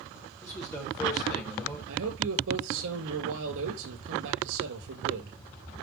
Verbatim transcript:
This was done first thing, and I hope you have both sown your wild oats and have come back to settle for good.